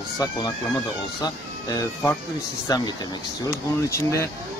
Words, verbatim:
olsa, konaklama da olsa farklı bir sistem getirmek istiyoruz. Bunun için de